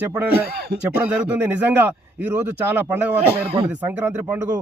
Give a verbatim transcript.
చెప్పడం చెప్పడం జరుగుతుంది. నిజంగా ఈరోజు చాలా పండుగ వాతావరణం ఏర్పడింది. సంక్రాంతి పండుగ